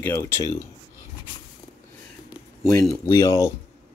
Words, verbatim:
go to when we all